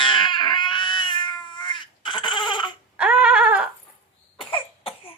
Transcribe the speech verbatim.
(no speech)